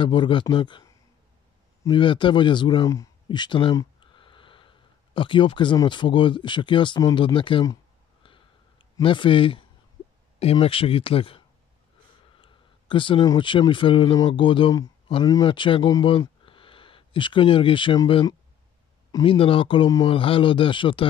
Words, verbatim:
Borgatnak, mivel te vagy az Uram, Istenem, aki jobb kezemet fogod, és aki azt mondod nekem, ne félj, én megsegítlek. Köszönöm, hogy semmi felől nem aggódom, hanem imádságomban és könyörgésemben minden alkalommal hálaadásra